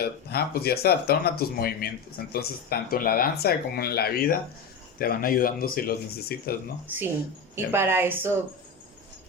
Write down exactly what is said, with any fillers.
Ajá, pues ya se adaptaron a tus movimientos. Entonces, tanto en la danza como en la vida, te van ayudando si los necesitas, ¿no? Sí, y ya. Para eso